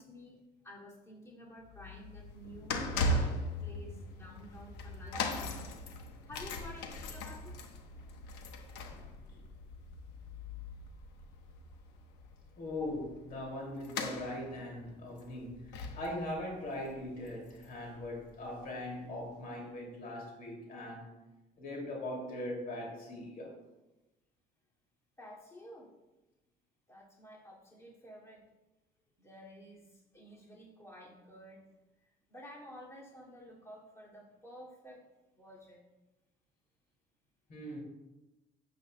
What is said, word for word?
week, I was thinking about trying that new place downtown for lunch. Have you heard anything about it? Oh, the one with the bride and opening. I haven't tried it yet, and but a friend of mine went last week and raved about their Patsy. Paseo. That's my absolute favorite. There is usually quite good, but I'm always on the lookout for the perfect version. Hmm.